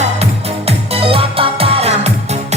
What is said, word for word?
(no speech)